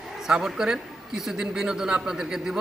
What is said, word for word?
Support করেন, কিছুদিন বিনোদন আপনাদেরকে দিব।